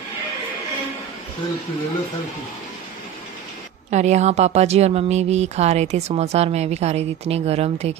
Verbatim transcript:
और यहाँ पापा जी और मम्मी भी खा रहे थे समोसा और मैं भी खा रही थी, इतने गर्म थे।